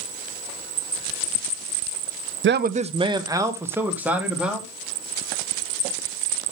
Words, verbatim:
Is that what this man Alf was so excited about?